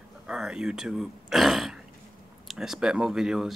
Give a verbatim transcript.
Alright, YouTube. Expect more videos.